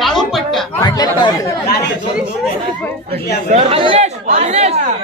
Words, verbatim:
काळू पट्ट्या